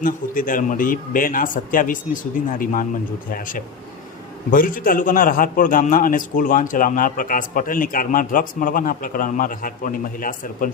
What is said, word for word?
હોદ્દેદાર મળી બેના સત્યાવીસમી સુધીના રિમાન્ડ મંજૂર થયા છે. ભરૂચ તાલુકાના રહાટપોર ગામના અને સ્કૂલ વાન ચલાવનાર પ્રકાશ પટેલની કારમાં ડ્રગ્સ મળવાના પ્રકરણમાં રહાટપોરની મહિલા સરપંચ